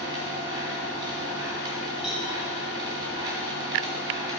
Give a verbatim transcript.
(no speech)